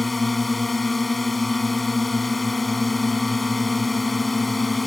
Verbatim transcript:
(no speech)